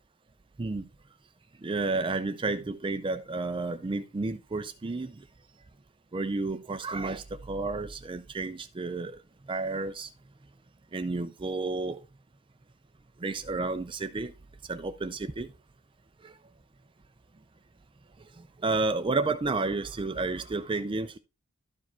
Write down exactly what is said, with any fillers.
Hmm. Yeah, have you tried to play that uh, Need, Need for Speed, where you customize the cars and change the tires, and you go race around the city? It's an open city. Uh, what about now? Are you still are you still playing games?